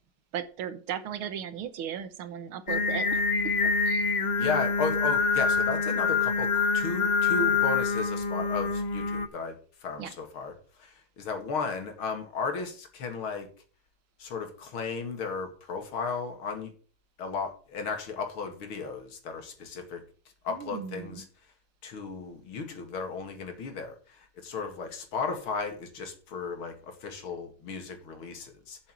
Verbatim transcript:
but they're definitely going to be on YouTube if someone uploads it. Yeah. Oh, oh, yeah. So that's another couple, two, two bonuses of spot of YouTube that I found yeah. so far. Is that one? Um, artists can like sort of claim their profile on a lot and actually upload videos that are specific. Upload mm. things to YouTube that are only going to be there. It's sort of like Spotify is just for like official music releases.